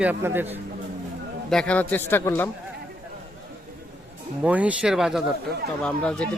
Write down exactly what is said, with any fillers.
আপনাদের দেখানোর চেষ্টা করলাম মহিষের বাজার দরটা। তবে আমরা যেটি